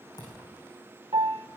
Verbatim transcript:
(no speech)